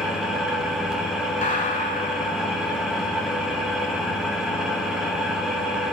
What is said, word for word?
(no speech)